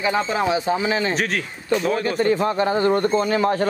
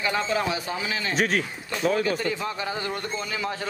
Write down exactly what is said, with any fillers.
कला पर हमारे सामने ने जी जी तो दो तरीफा करा तो जरूरत को ने माशाल्लाह